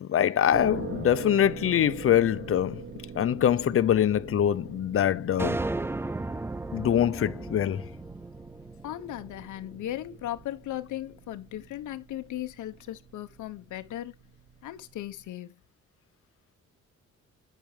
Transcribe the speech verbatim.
Right, I have definitely felt uh, uncomfortable in a clothes that uh, don't fit well. On the other hand, wearing proper clothing for different activities helps us perform better and stay safe.